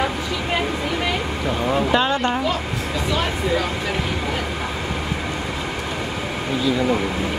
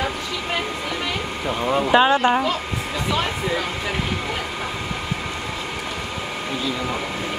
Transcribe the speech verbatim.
Da da da. 已经很多人。